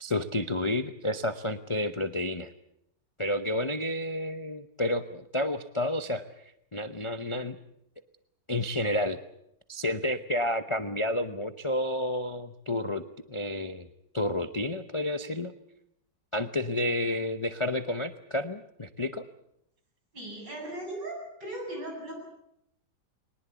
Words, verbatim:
sustituir esa fuente de proteína. Pero qué bueno que... Pero ¿te ha gustado? O sea, na- na- na- en general, ¿sientes que ha cambiado mucho tu, rut- eh, tu rutina, podría decirlo? Antes de dejar de comer carne, ¿me explico? Sí, en realidad creo que no, no